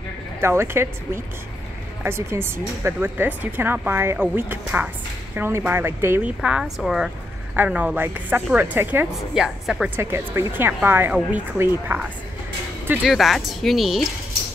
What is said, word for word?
delicate week, as you can see, but with this you cannot buy a week pass. You can only buy like daily pass, or I don't know, like separate tickets. Yeah, separate tickets, but you can't buy a weekly pass. To do that, you need